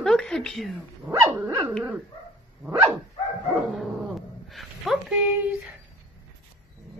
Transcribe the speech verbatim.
Look at you. Puppies.